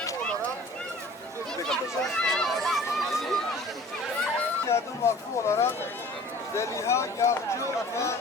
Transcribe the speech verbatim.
Adım vakfı olarak Zeliha Yahçı ve